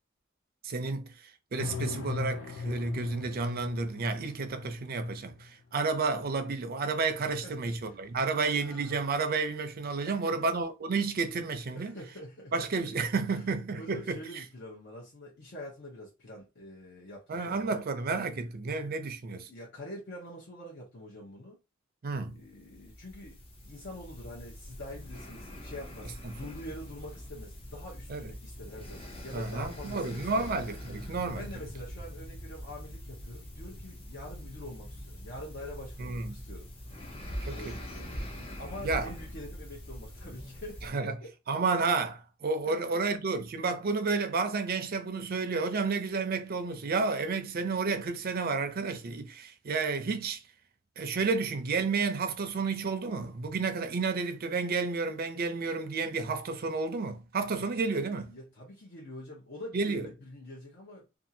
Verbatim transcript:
Senin böyle spesifik olarak böyle gözünde canlandırdın. Yani ilk etapta şunu yapacağım. Araba olabilir. O arabaya karıştırma hiç olayı. Arabayı yenileyeceğim. Arabaya bilmem şunu alacağım. Onu bana onu hiç getirme şimdi. Başka bir şey. Hocam şöyle bir planım var. Aslında iş hayatında biraz plan e, Ha, yaptım bu anlat bana, konuda. merak ettim. Ne ne düşünüyorsun? Ya kariyer planlaması olarak yaptım hocam bunu. Hı. E, çünkü insanoğludur hani siz daha iyi bilirsiniz. Şey yapmaz. Estağfurullah. Durduğu yere durmak istemez. Daha üstünü Evet. ister her zaman. Ya da daha Aha. Doğru. fazlasını ister. Normaldir tabii ki, Ben de normaldir. mesela şu an örnek veriyorum amirlik yapıyorum. Diyorum ki yarın müdür olmak istiyorum. Yarın daire başkanı olmak Hı. istiyorum. Çok iyi. Ama en Ya büyük hedefim emekli olmak tabii ki. aman ha, o or- oraya dur. Şimdi bak, bunu böyle bazen gençler bunu söylüyor. Hocam ne güzel emekli olmuşsun. Ya emek, senin oraya kırk sene var arkadaş. Ya hiç e, şöyle düşün. Gelmeyen hafta sonu hiç oldu mu? Bugüne kadar inat edip de ben gelmiyorum, ben gelmiyorum diyen bir hafta sonu oldu mu? Hafta sonu geliyor değil mi? Ya tabii ki geliyor hocam. O da biliyor Geliyor. elbet bir gün gelecek ama